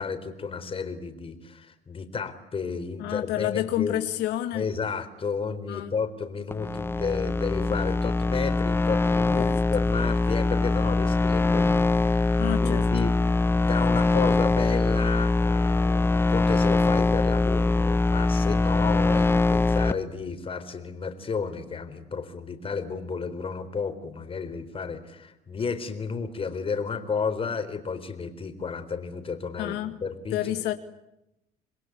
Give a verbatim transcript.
fare tutta una serie di, di- di tappe Ah, per la intermedie. decompressione. Esatto, ogni Ah, tot minuti de- devi fare tot metri, in tot minuti certo. fermarti, eh, perché sennò rischi le cose. Ah, certo. Quindi da una cosa bella, un conto è se lo fai per lavoro, ma se no, ecco, pensare di farsi un'immersione che in profondità le bombole durano poco, magari devi fare dieci minuti a vedere una cosa e poi ci metti quaranta minuti a tornare in Ah, per superficie. risa-